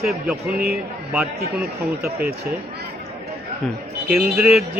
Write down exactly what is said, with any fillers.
যখনই বাড়তি কোনো ক্ষমতা পেয়েছে কেন্দ্রের যে